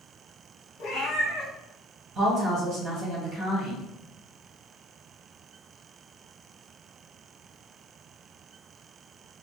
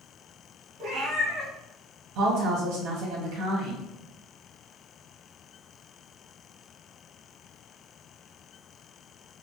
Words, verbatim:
Paul tells us nothing of the kind.